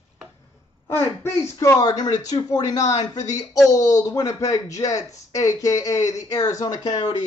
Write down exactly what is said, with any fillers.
All right, base card number to two forty-nine for the old Winnipeg Jets, a k a the Arizona Coyotes.